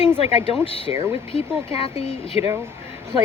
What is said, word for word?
things like I don't share with people, Kathy, you know, like